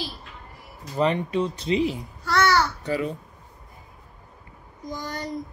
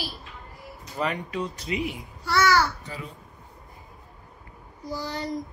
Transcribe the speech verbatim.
one two three हाँ करो one